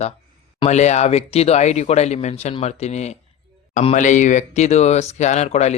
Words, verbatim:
ಆಮೇಲೆ ಆ ವ್ಯಕ್ತಿದು I D ಕೂಡ ಇಲ್ಲಿ ಮೆನ್ಷನ್ ಮಾಡ್ತೀನಿ. ಆಮೇಲೆ ಈ ವ್ಯಕ್ತಿದು ಸ್ಕ್ಯಾನರ್ ಕೂಡ ಇಲ್ಲಿ